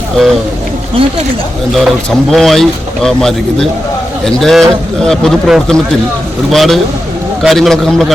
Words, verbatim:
എന്താ പറയുക ഒരു സംഭവമായി മാറി. ഇത് എൻ്റെ പൊതുപ്രവർത്തനത്തിൽ ഒരുപാട് കാര്യങ്ങളൊക്കെ നമ്മൾ